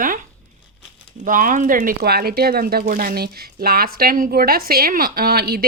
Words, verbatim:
బాగుందండి క్వాలిటీ అదంతా కూడా. లాస్ట్ టైం కూడా సేమ్ ఇదే